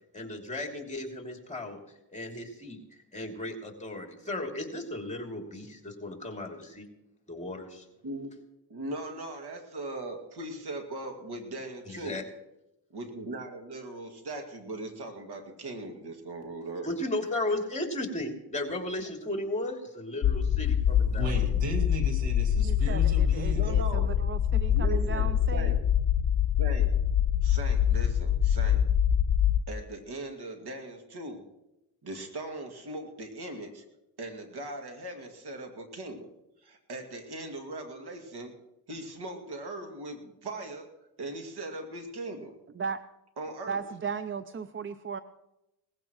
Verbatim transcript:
And the dragon gave him his power and his seat and great authority. Pharaoh, is this a literal beast that's going to come out of the sea, the waters? No, no, that's a precept up with Daniel two, exactly. Which is not a literal statue, but it's talking about the kingdom that's going to rule the earth. But you know, Pharaoh, it's interesting that Revelation twenty-one is a literal city coming down. Wait, this nigga said it's a you spiritual being? No, no. It's a literal city coming listen, down, Saint? Saint, Saint, listen, Saint. At the end of Daniel two, the stone smote the image, and the God of heaven set up a kingdom. At the end of Revelation, he smote the earth with fire, and he set up his kingdom. That on earth. That's Daniel two forty-four.